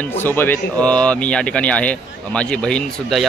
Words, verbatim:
सोबत मी या ठिकाणी आहे, माझी बहीण सुद्धा